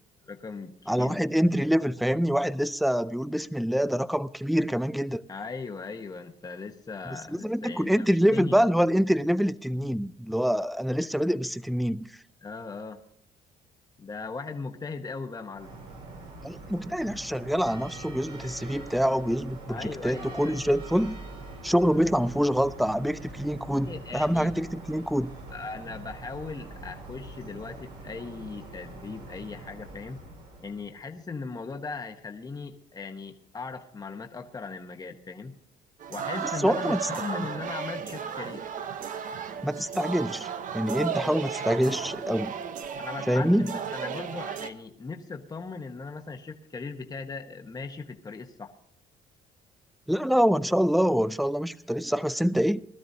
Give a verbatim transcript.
رقم على كبير. واحد انتري ليفل فاهمني، واحد لسه بيقول بسم الله، ده رقم كبير كمان جدا. ايوه ايوه، انت لسه بس لازم انت تكون هتلاقي انتري ليفل بقى، اللي هو الانتري ليفل التنين، اللي هو انا لسه بادئ بس تنين. اه اه، ده واحد مجتهد قوي بقى يا معلم. مجتهد عشان شغال على نفسه، بيظبط السي في بتاعه، بيظبط ايوه بروجكتاته، ايوه. كله زي الفل. شغله بيطلع ما فيهوش غلطه، بيكتب كلين كود، اهم حاجه تكتب كلين كود. انا بحاول اخش دلوقتي في اي تدريب، اي حاجه، فاهم؟ يعني حاسس ان الموضوع ده هيخليني يعني اعرف معلومات اكتر عن المجال، فاهم؟ واحس بس ان هو انا انت ما مستقبل تستعجلش، ان انا عملت شيفت كارير. ما تستعجلش يعني، انت حاول ما تستعجلش قوي. انا فاهمني؟ بتعلم، بس انا برضه يعني نفسي اطمن ان انا مثلا الشيفت كارير بتاعي ده ماشي في الطريق الصح. لا لا، هو ان شاء الله، هو ان شاء الله ماشي في الطريق الصح، بس انت ايه